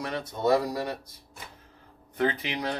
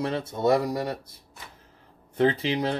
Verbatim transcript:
minutes, eleven minutes, thirteen minutes.